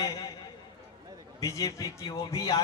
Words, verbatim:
BJP की वो भी